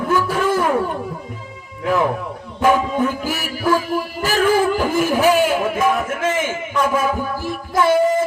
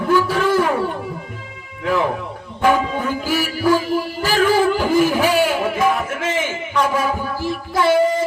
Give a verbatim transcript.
की कुंद रूठी है अब की